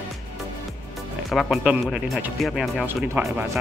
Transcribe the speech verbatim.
Các bác quan tâm có thể liên hệ trực tiếp với em theo số điện thoại và